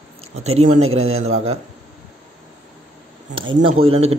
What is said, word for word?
தெரியும்னு நினைக்கிறேன் அந்த வாக்கா என்ன கோயிலுன்னு